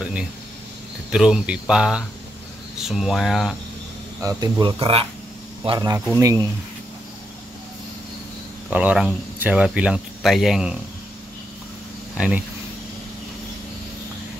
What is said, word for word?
Ini di drum, pipa, semuanya e, timbul kerak warna kuning. Kalau orang Jawa bilang teyeng. Nah ini